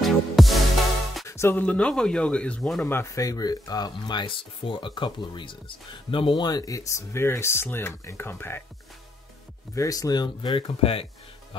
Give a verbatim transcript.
So the Lenovo Yoga is one of my favorite uh, mice for a couple of reasons. Number one, it's very slim and compact. Very slim, very compact.